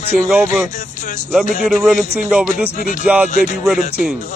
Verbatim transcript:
Ting over. Let me do the rhythm ting over. This be the Jaws Baby rhythm ting.